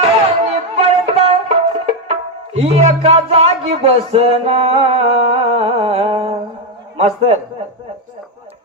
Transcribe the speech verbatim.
एका जागी बसना मास्तर